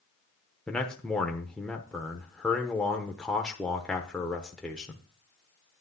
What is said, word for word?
The next morning he met Byrne hurrying along the Cosh Walk after a recitation.